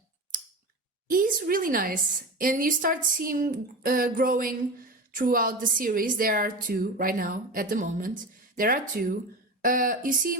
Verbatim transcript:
he's really nice, and you start seeing him uh, growing throughout the series. There are two right now at the moment. There are two. Uh, you see